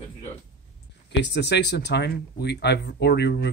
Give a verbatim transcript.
Okay, so to save some time, we I've already removed